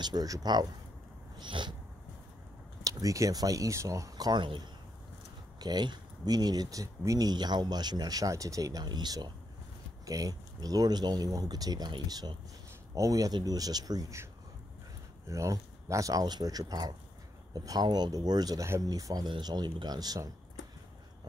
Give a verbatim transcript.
spiritual power. We can't fight Esau carnally. Okay? We needed to, we need Yahweh B'Shem Yashai to take down Esau. Okay? The Lord is the only one who could take down Esau. All we have to do is just preach. You know? That's our spiritual power. The power of the words of the Heavenly Father and His only begotten Son.